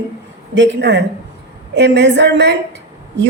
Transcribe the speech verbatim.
देखना है। ए मेजरमेंट